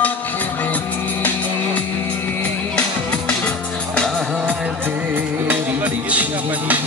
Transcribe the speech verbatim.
तेरी